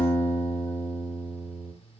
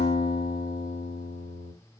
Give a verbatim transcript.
(no speech)